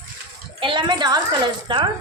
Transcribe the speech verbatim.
எல்லாமே dark colours தான்.